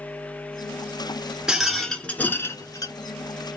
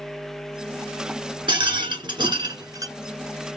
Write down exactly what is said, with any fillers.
(no speech)